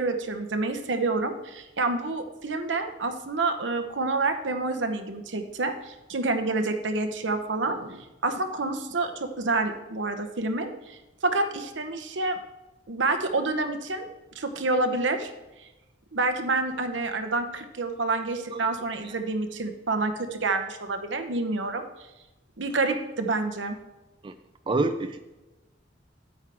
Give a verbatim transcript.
üretiyorum, izlemeyi seviyorum. Yani bu film de aslında e, konu olarak benim o yüzden ilgimi çekti. Çünkü hani gelecekte geçiyor falan. Aslında konusu çok güzel bu arada filmin. Fakat işlenişi belki o dönem için çok iyi olabilir. Belki ben hani aradan kırk yıl falan geçtikten sonra izlediğim için bana kötü gelmiş olabilir. Bilmiyorum. Bir garipti bence. Ağır bir film.